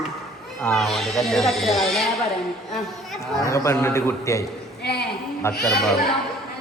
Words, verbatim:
പെണ്ണിട്ട് കുട്ടിയായി അത്ര ഭാഗം